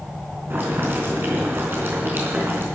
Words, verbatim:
(no speech)